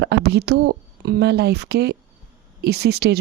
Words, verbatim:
पर अभी तो मैं लाइफ के इसी स्टेज